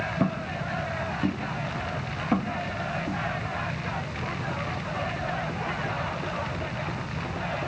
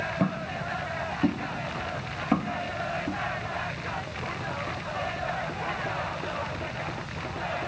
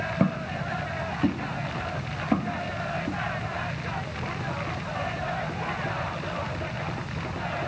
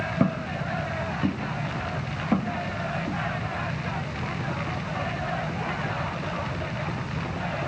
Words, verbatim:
(no speech)